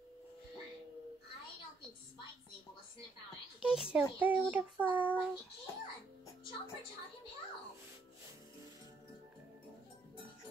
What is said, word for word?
It's so beautiful. Chopper taught him how.